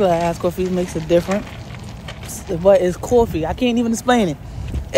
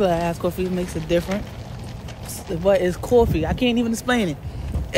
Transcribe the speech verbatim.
Ask coffee makes a difference. What is coffee? I can't even explain it.